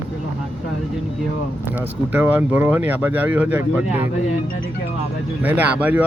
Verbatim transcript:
પેલો હાથકા હરજન કેવો સ્કૂટર વાળાને ભરો ની આ બાજુ આવ્યો જાય નહીં નહીં આ બાજુ